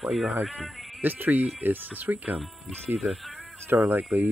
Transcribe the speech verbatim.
Why are you hiding? This tree is the sweet gum. You see the star-like leaves?